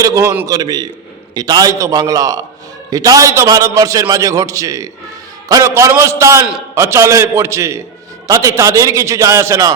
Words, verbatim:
গ্রহণ করবে। এটাই তো বাংলা, এটাই তো ভারতবর্ষের মাঝে ঘটছে। কারণ কর্মস্থান অচল হয়ে পড়ছে, তাতে তাদের কিছু যায় আসে না।